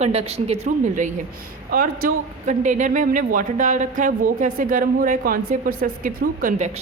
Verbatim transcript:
Conduction के through मिल रही है। और जो कंटेनर में हमने वाटर डाल रखा है वो कैसे गर्म हो रहा है, कौन से प्रोसेस के थ्रू, कन्वेक्शन